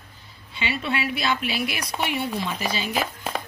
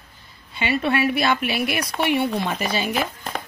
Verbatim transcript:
hand to hand भी आप लेंगे, इसको यूं घुमाते जाएंगे